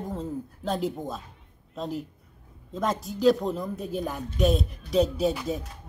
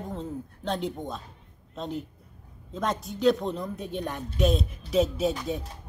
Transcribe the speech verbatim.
dans des poids. Attendez. Il va tirer pour nous, te la de de de de